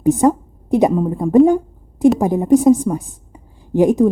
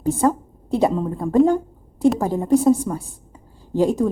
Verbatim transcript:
Pisau tidak memerlukan benang, tidak pada lapisan semas, iaitu